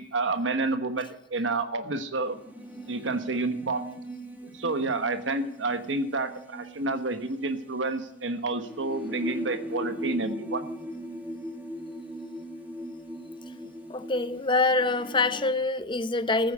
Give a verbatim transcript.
uh, men and women in a office, uh, you can say uniform. So yeah, I think I think that fashion has a huge influence in also bringing the equality in everyone. Okay, where uh, fashion is a dynamic